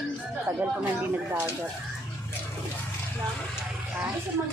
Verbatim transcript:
Tagal ko na hindi nagdagat. Ha?